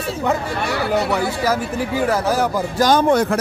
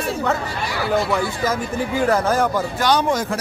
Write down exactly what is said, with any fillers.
भाई इस टाइम इतनी भीड़ है ना यहाँ पर, जाम हो खड़े।